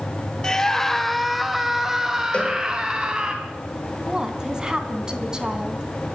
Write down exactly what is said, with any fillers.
What has happened to the child?